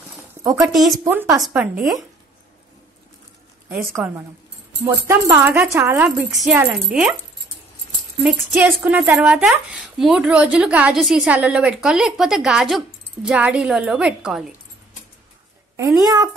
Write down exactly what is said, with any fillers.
ఒక tea spoon పసుపు అండి వేసుకోవాలి మనం. మొత్తం బాగా చాలా మిక్స్ చేయాలండి. మిక్స్ చేసుకున్న తర్వాత మూడు రోజులు గాజు సీసాలలో పెట్టుకోవాలి, లేకపోతే గాజు జాడీలలో పెట్టుకోవాలి. ఎనీ